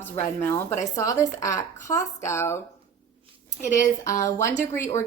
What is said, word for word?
Red Mill, but I saw this at Costco. It is uh, one degree organic